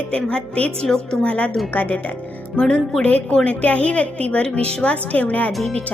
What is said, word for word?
तेव्हा तेच लोक तुम्हाला धोका देतात. म्हणून पुढे कोणत्याही व्यक्तीवर विश्वास ठेवण्याआधी विचार